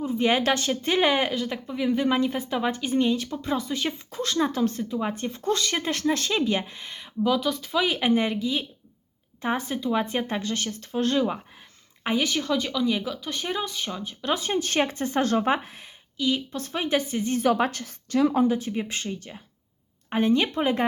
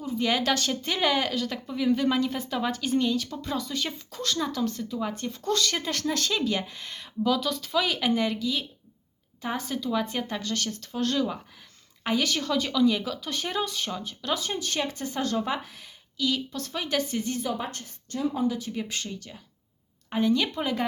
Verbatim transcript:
kurwie da się tyle, że tak powiem, wymanifestować i zmienić, po prostu się wkurz na tą sytuację, wkurz się też na siebie, bo to z twojej energii ta sytuacja także się stworzyła. A jeśli chodzi o niego, to się rozsiądź. Rozsiądź się jak cesarzowa i po swojej decyzji zobacz, z czym on do ciebie przyjdzie. Ale nie polegaj